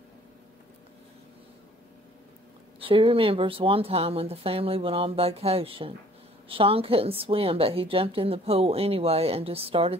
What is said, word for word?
She remembers one time when the family went on vacation. Sean couldn't swim, but he jumped in the pool anyway and just started